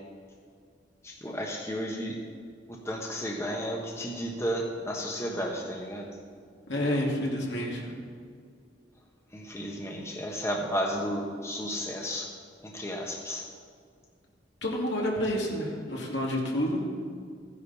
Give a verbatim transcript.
Tipo, acho que hoje o tanto que você ganha é o que te dita na sociedade, tá ligado? É, infelizmente, né? Infelizmente, essa é a base do sucesso, entre aspas. Todo mundo olha pra isso, né? No final de tudo.